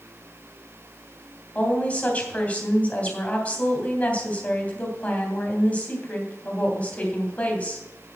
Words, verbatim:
Only such persons as were absolutely necessary to the plan were in the secret of what was taking place.